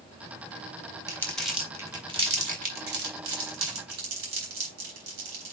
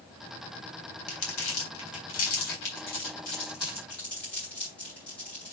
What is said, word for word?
(no speech)